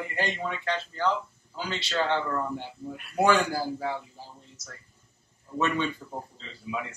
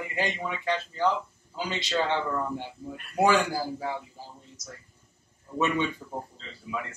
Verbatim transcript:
hey, you want to cash me out? I'll make sure I have around that. More than that in value. That way it's like a win-win for both of us. The money